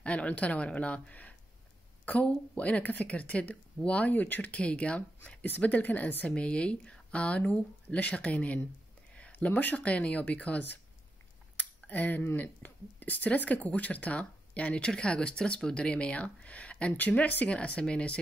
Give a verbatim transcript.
aan cuntana waan cunaa kow waa inaad ka fikirtid waayo jirkayga isbeddelkan aan sameeyey aanu la shaqaynayn lama shaqaynayo because stresska kugu jirta yani jirkaaga stress buu dareemayaa and jimicsigan aad samaynaysid